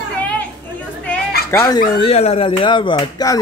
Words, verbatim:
Casi decía la realidad, va. Casi.